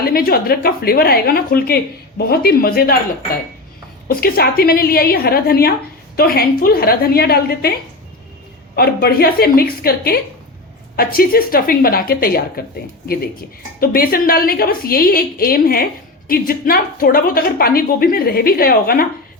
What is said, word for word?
में जो अदरक का फ्लेवर आएगा ना खुल के, बहुत ही मजेदार लगता है। उसके साथ ही मैंने लिया ये हरा धनिया, तो हैंडफुल हरा धनिया डाल देते हैं और बढ़िया से मिक्स करके अच्छी सी स्टफिंग बना के तैयार करते हैं। ये देखिए, तो बेसन डालने का बस यही एक एम है कि जितना थोड़ा बहुत अगर पानी गोभी में रह भी गया होगा ना,